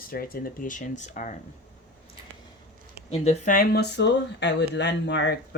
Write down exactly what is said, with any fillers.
straighten the patient's arm. In the thigh muscle, I would landmark